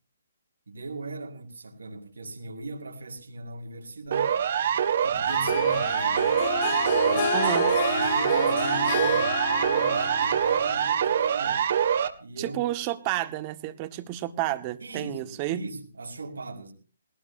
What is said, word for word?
E daí eu era muito sacana, porque assim, eu ia pra festinha na universidade, e Tipo eu... chopada, né? Você ia pra tipo chopada. Tem Isso, isso aí? isso, as chopadas.